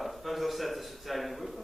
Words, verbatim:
Перш за все, це соціальний виплат.